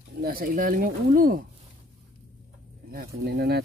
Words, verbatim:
Nasa ilalim yung ulo. Na, kunin na natin.